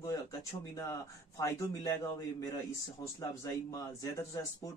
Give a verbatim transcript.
अच्छो मीना फायदो मिलेगा वे मेरा इस हौसला अफजाई में ज्यादा तो ज्यादा सपोर्ट